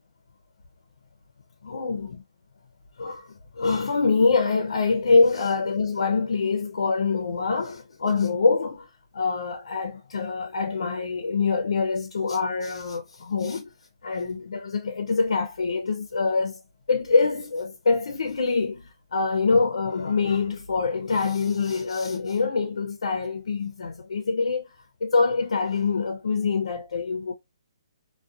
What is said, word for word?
Oh, for me, I, I think uh, there was one place called Nova or Nove uh, at uh, at my near, nearest to our uh, home, and there was a ca- it is a cafe. It is uh, s- it is specifically uh, you know um, made for Italian uh, you know Naples style pizza. So basically, it's all Italian uh, cuisine that uh, you go